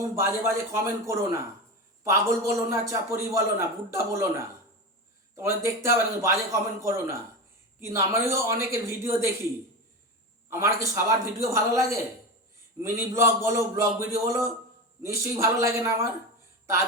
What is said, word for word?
বাজে বাজে কমেন্ট করো না, পাগল বলো না, চাপরি বলো না, বুড্ডা বলো না, তোমাদের দেখতে হবে না, বাজে কমেন্ট করো না। কিন্তু আমিও অনেকের ভিডিও দেখি, আমার কি সবার ভিডিও ভালো লাগে? মিনি ব্লগ বলো, ব্লগ ভিডিও বলো, নিশ্চয়ই ভালো লাগে না আমার।